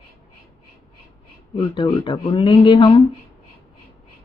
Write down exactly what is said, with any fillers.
उल्टा उल्टा बुन लेंगे हम।